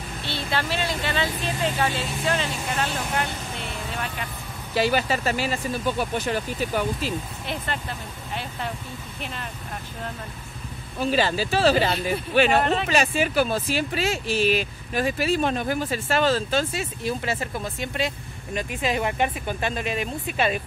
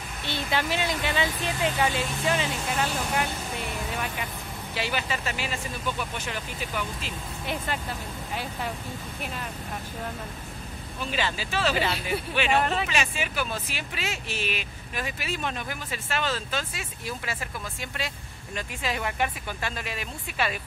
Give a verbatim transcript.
Y también en el canal siete de Cablevisión, en el canal local de, de Balcarce. Que ahí va a estar también haciendo un poco apoyo logístico a Agustín. Exactamente, ahí está Agustín Gijena ayudándonos. Un grande, todos grandes. Bueno, un placer que... como siempre, y nos despedimos, nos vemos el sábado entonces, y un placer como siempre en Noticias de Balcarce contándole de música, de